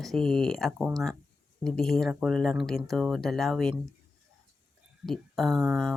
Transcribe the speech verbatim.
Kasi ako nga, bibihira ko lang din to dalawin. Di, uh,